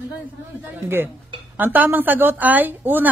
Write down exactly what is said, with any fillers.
Sige. Ang tamang sagot ay una.